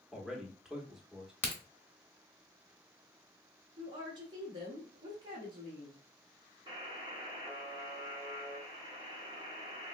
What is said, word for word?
already Teufelsport. You are to feed them with cabbage leaves.